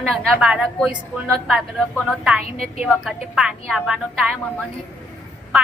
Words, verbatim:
નાના બાળકો સ્કૂલનો બાળકોનો ટાઈમ ને તે વખતે પાણી આવવાનો ટાઈમ અમને